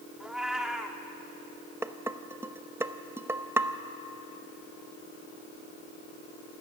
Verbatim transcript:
(no speech)